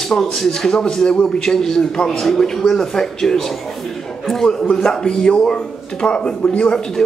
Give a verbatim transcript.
responses, because obviously there will be changes in policy which will affect Jersey. Who will, will that be your department? Will you have to do